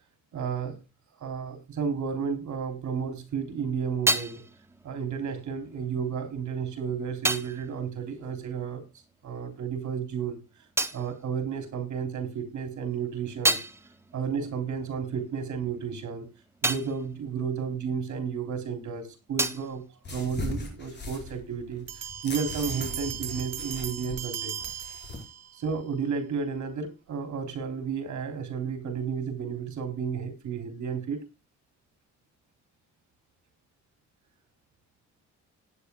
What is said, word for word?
Uh, uh, some government uh, promotes Fit India movement. Uh, international yoga, international yoga is celebrated on thirty, uh, sec- uh, uh, twenty-first June. Uh, awareness campaigns and fitness and nutrition. Awareness campaigns on fitness and nutrition. Growth of growth of gyms and yoga centers. School pro- promoting uh, sports activity. These are some health and fitness in Indian context. So, would you like to add another, uh, or shall we add, shall we continue with the benefits of being he- healthy and fit?